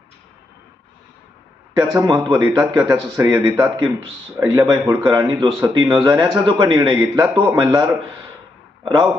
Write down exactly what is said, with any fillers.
त्याचं महत्त्व देतात किंवा त्याचं श्रेय देतात की अहिल्याबाई होळकरांनी जो सती न जाण्याचा जो काही निर्णय घेतला तो मल्हारराव